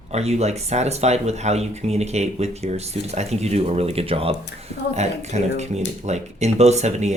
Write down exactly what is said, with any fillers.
Are you like satisfied with how you communicate with your students? I think you do a really good job oh, at kind you. of communi- like in both seventy